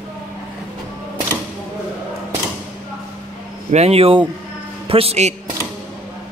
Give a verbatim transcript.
When you press it,